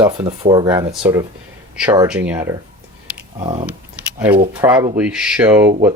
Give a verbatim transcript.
stuff in the foreground that's sort of charging at her. Um, I will probably show what